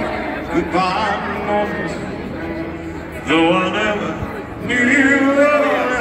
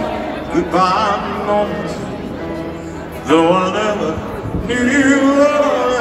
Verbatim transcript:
Goodbye moment, though I never knew